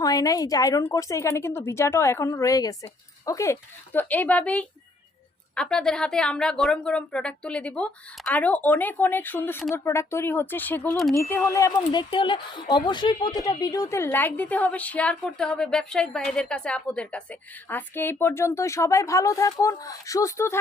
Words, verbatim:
হয় না, এই যে আয়রন করছে এখানে কিন্তু ভিজাটাও এখনও রয়ে গেছে। ওকে, তো এইভাবেই আপনাদের হাতে আমরা গরম গরম প্রোডাক্ট তুলে দিব। আরও অনেক অনেক সুন্দর সুন্দর প্রোডাক্ট তৈরি হচ্ছে, সেগুলো নিতে হলে এবং দেখতে হলে অবশ্যই প্রতিটা ভিডিওতে লাইক দিতে হবে, শেয়ার করতে হবে ব্যবসায়িক ভাইদের কাছে, আপুদের কাছে। আজকে এই পর্যন্তই, সবাই ভালো থাকুন, সুস্থ থাকুন।